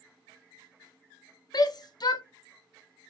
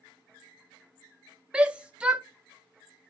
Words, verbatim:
Mister